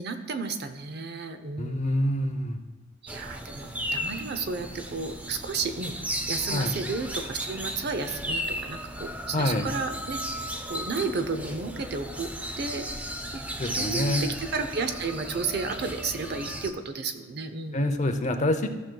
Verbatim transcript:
なってましたね。うーうん。ん。いや、でも、たまにはそうやってこう、少しね、休まはい。せるとか、週末は休みとか、なんかこう、最初はい。からね、こう、ない部分も設けておく。で、ね、です導入できてね。から増やしたり、ま、調整後ですればいいっていうことですもんね。うん。ええ、そうですね、新しい